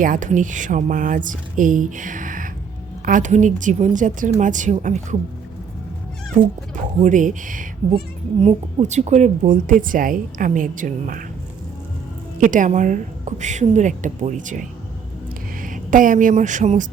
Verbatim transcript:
আধুনিক সমাজ, এই আধুনিক জীবনযাত্রার মাঝেও আমি খুব বুক ভরে বুক মুখ উঁচু করে বলতে চাই আমি একজন মা। এটা আমার খুব সুন্দর একটা পরিচয়। তাই আমি আমার সমস্ত